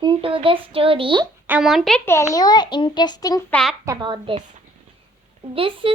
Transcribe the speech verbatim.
into the story, I want to tell you an interesting fact about this. This is